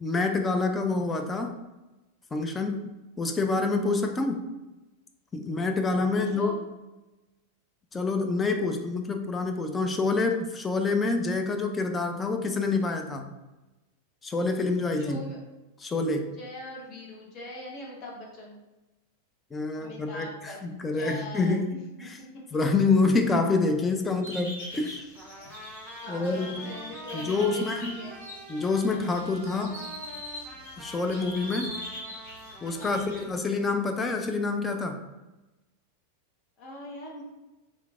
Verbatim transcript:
Met Gala का वो हुआ था फंक्शन, उसके बारे में पूछ सकता हूँ। मैट गाला में जो, चलो नहीं पूछता, मतलब पुराने पूछता हूँ। शोले, शोले में जय का जो किरदार था वो किसने निभाया था? शोले फिल्म जो आई थी, शोले। जय और वीरू, जय यानी अमिताभ बच्चन। Correct, Amitabh correct. बच्चन। पुरानी मूवी काफी देखी है इसका मतलब। और मैंने जो पूरी देखी उसमें, है। जो उसमें ठाकुर था शोले मूवी में, उसका असली, असली नाम पता है? असली नाम क्या था? आ, यार